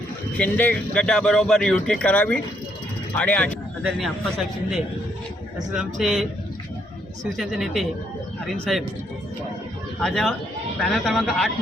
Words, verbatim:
शिंदे गटाबरोबर युती करावी आणि आदरणीय अप्पासाहेब शिंदे तसेच आमचे शिवसेनेचे नेते अरविंद साहेब आज पॅनल क्रमांक आठ